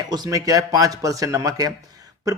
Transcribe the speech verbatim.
उसमें क्या है पाँच परसेंट नमक है। फिर